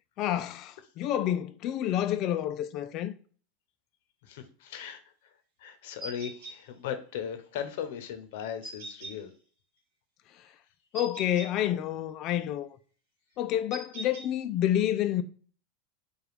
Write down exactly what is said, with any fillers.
Ah, you are being too logical about this, my friend. Sorry, but uh, confirmation bias is real. Okay, I know, I know. Okay, but let me believe in